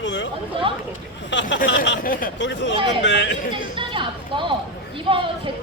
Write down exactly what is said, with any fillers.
거기서 넣었는데. 굉장히 앞서 이번